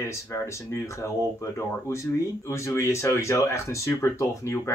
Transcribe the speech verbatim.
is, werden ze nu geholpen door Uzui. Uzui is sowieso echt een super tof nieuw personage.